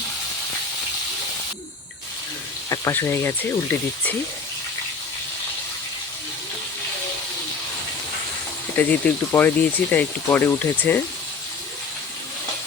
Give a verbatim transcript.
এক পাশ হয়ে গেছে, উল্টে দিচ্ছি। এটা যেহেতু একটু পরে দিয়েছি তাই একটু পরে উঠেছে।